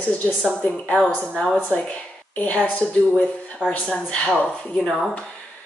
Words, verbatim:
this is just something else. And now it's like, it has to do with our son's health, you know?